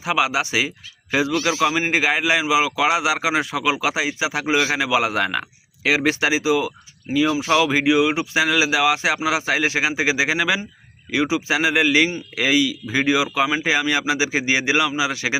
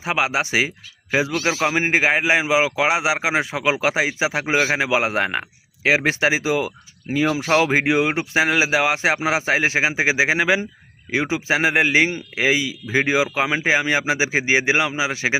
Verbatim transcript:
মিথ্যাবাদ আছে, ফেসবুকের community guideline করা, যার কারণে সকল কথা ইচ্ছা থাকলেও এখানে বলা যায় না। এর বিস্তারিত নিয়ম সহ ভিডিও ইউটিউব চ্যানেলে দেওয়া আছে, আপনারা চাইলে সেখান থেকে দেখে নেবেন। ইউটিউব চ্যানেলের লিঙ্ক এই ভিডিওর কমেন্টে আমি আপনাদেরকে দিয়ে দিলাম, আপনারা সেখান